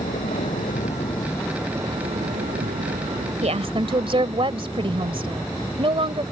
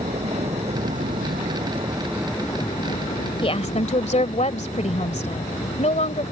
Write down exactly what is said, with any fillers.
He asked them to observe Webb's pretty homestead, no longer